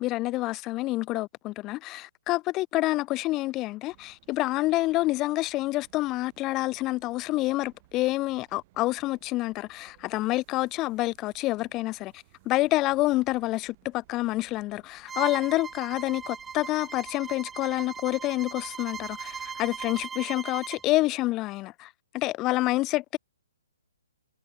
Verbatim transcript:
మీరన్నది వాస్తవమే. నేను కూడా ఒప్పుకుంటున్నా. కాకపోతే ఇక్కడ నా క్వెషన్ ఏంటి అంటే, ఇప్పుడు ఆన్‌లైన్‌లో నిజంగా స్ట్రేంజర్స్‌తో మాట్లాడాల్సినంత అవసరం ఏమరుపు ఏమి అవ్ అవసరం వచ్చిందంటారు? అది అమ్మాయిలకి కావచ్చు, అబ్బాయిలకి కావచ్చు, ఎవరికైనా సరే. బయట ఎలాగో ఉంటారు వాళ్ళ చుట్టుపక్కల మనుషులందరూ. వాళ్ళందరూ కాదని కొత్తగా పరిచయం పెంచుకోవాలన్న కోరిక ఎందుకొస్తుందంటారు? అది ఫ్రెండ్‌షిప్ విషయం కావచ్చు, ఏ విషయంలో అయినా. అంటే వాళ్ళ మైండ్ సెట్